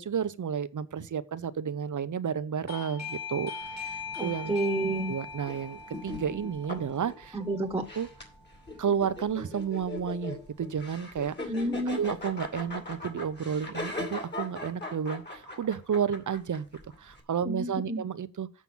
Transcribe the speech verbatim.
Juga harus mulai mempersiapkan satu dengan lainnya bareng-bareng gitu. Itu yang Oke. kedua. Nah yang ketiga ini adalah Apa itu, kamu Kak? tuh keluarkanlah semua-muanya gitu, jangan kayak, "Aduh Mmm. aku nggak enak nanti diobrolin ini, aduh aku nggak enak diobrolin," udah keluarin aja gitu. Kalau Mmm, misalnya mhm. emang itu